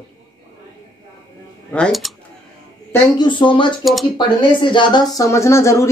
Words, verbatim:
Right. Thank you so much, क्योंकि पढ़ने से ज्यादा समझना जरूरी